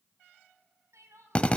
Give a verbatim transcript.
They don't